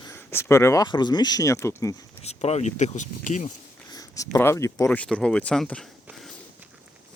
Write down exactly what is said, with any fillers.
З переваг розміщення тут ну, справді тихо, спокійно. Справді поруч торговий центр.